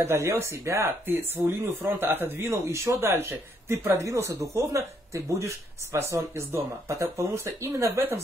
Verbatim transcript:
преодолел себя, ты свою линию фронта отодвинул еще дальше, ты продвинулся духовно, ты будешь спасен из дома. Потому что именно в этом